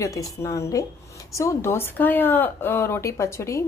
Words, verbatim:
తీస్తున్నాను అండి. సో దోసకాయ రోటీ పచ్చడి